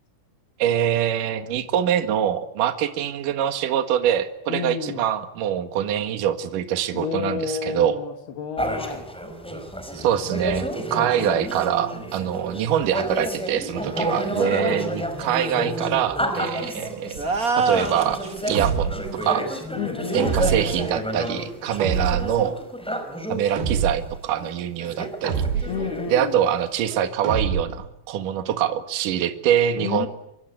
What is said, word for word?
えー、にこめのマーケティングの仕事で、こうれが一ん。番もうごねん以上続いた仕事なんですけど、おー、すごそうですね。海外から、あの、日本で働いてて、その時は。で、海外から、い。うえー、例えわば、イヤホンとか、ー。うんうん。電化製品だったり、カメラの、カメラ機材とかの輸入だったり、うんうで、あとは、あの、小さい可愛いような小物とかを仕入れて、日本うん。